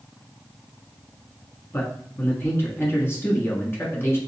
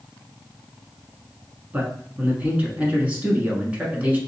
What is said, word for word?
But when the painter entered his studio in trepidation,